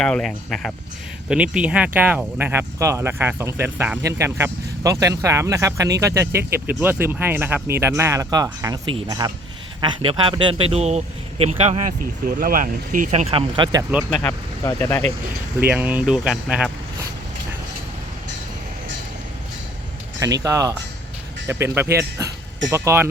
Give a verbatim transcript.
เก้าแรงนะครับตัวนี้ปีห้าเก้านะครับก็ราคา สองแสนสามหมื่น เช่นกันครับ สองแสนสามหมื่น นะครับคันนี้ก็จะเช็คเก็บจุดรั่วซึมให้นะครับมีด้านหน้าแล้วก็หางสี่นะครับอ่ะเดี๋ยวพาไปเดินไปดู เอ็ม เก้าห้าสี่ศูนย์ ระหว่างที่ช่างคำเขาจัดรถนะครับก็จะได้เรียงดูกันนะครับคันนี้ก็จะเป็นประเภทอุปกรณ์